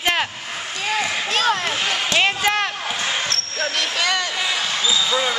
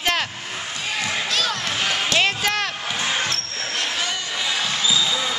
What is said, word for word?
up. Hands up.